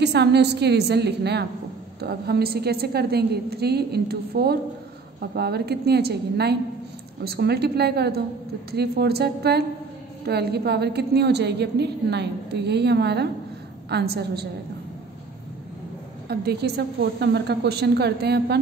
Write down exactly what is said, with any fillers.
के सामने उसके रीज़न लिखना है आपको। तो अब हम इसे कैसे कर देंगे, थ्री इंटू फोर और पावर कितनी आ जाएगी, नाइन। उसको मल्टीप्लाई कर दो तो थ्री फोर जा ट्वेल्व, ट्वेल्व की पावर कितनी हो जाएगी अपनी, नाइन। तो यही हमारा आंसर हो जाएगा। अब देखिए सब फोर्थ नंबर का क्वेश्चन करते हैं अपन।